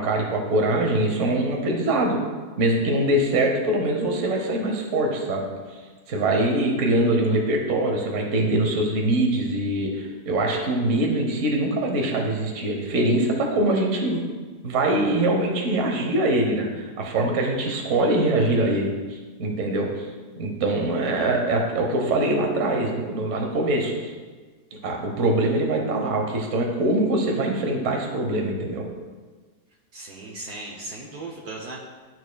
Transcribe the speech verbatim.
cara e com a coragem, isso é um aprendizado. Mesmo que não dê certo, pelo menos você vai sair mais forte, sabe? Você vai criando ali um repertório, você vai entendendo os seus limites e eu acho que o medo em si, ele nunca vai deixar de existir. A diferença tá como a gente vai realmente reagir a ele, né? A forma que a gente escolhe reagir a ele, entendeu? Então, é, é, é o que eu falei lá atrás, no, lá no começo. Ah, o problema ele vai estar lá, a questão é como você vai enfrentar esse problema, entendeu? Sim, sim, sem dúvidas, né?